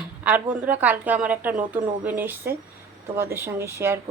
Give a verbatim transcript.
আর বন্ধুরা কালকে আমার একটা নতুন ওভেন এসছে, তোমাদের সঙ্গে শেয়ার